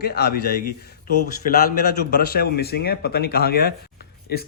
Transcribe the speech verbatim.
आ भी जाएगी। तो फिलहाल मेरा जो ब्रश है वो मिसिंग है, पता नहीं कहाँ गया है। इस